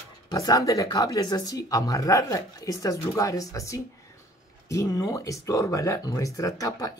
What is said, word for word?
pasándole cables así, amarrar estos lugares así y no estorba la, nuestra tapa